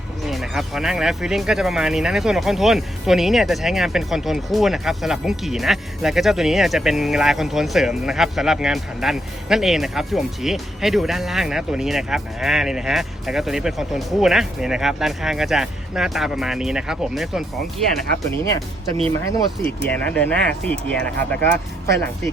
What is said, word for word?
นี่นะครับพอนั่งแล้วฟีลลิ่งก็จะประมาณนี้นะในส่วนของคอนโทรลตัวนี้เนี่ยจะใช้งานเป็นคอนโทรลคู่นะครับสำหรับบุ้งกี่นะแล้วก็เจ้าตัวนี้เนี่ยจะเป็นลายคอนโทรลเสริมนะครับสำหรับงานผ่านดันนั่นเองนะครับที่ผมชี้ให้ดูด้านล่างนะตัวนี้นะครับอ่านี่นะฮะแล้วก็ตัวนี้เป็นคอนโทรลคู่นะนี่นะครับด้านข้างก็จะหน้าตาประมาณนี้นะครับผมในส่วนของเกียร์นะครับตัวนี้เนี่ยจะมีมาให้ทั้งหมดสี่เกียร์นะเดินหน้าสี่เกียร์นะครับแล้วก็ไฟหลังสี่